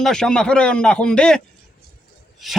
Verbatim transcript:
Şama fırığın nakhundi